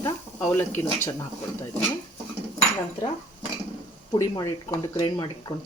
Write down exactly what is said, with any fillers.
ಅವಲಕ್ಕಿ ನುಚ್ಚನ್ನು ಹಾಕ್ಕೊಳ್ತಾ ಇದ್ದೀನಿ. ನಂತರ ಪುಡಿ ಮಾಡಿ ಇಟ್ಕೊಂಡು ಗ್ರೈಂಡ್ ಮಾಡಿ ಇಟ್ಕೊಂಡು